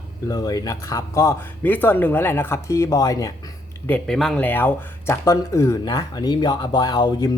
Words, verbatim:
เลยนะครับก็มีส่วนหนึ่งแล้วแหละนะครับที่บอยเนี่ยเด็ดไปมั่งแล้วจากต้นอื่นนะอันนี้บอยเอายิม